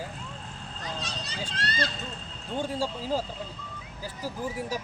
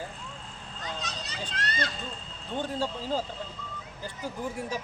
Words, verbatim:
ಎಷ್ಟು ದೂರದಿಂದ ಇನ್ನೂ ಹತ್ರ ಬನ್ನಿ ಎಷ್ಟು ದೂರದಿಂದ